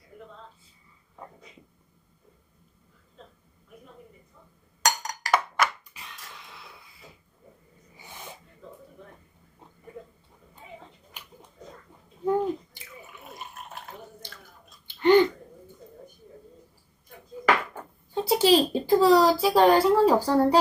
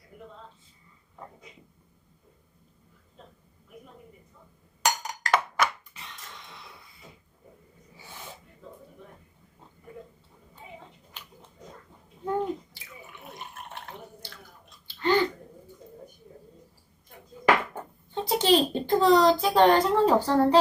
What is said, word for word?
이거 봐. 마지막 회인데 쳐? 너 어떤 거야? 솔직히 유튜브 찍을 생각이 없었는데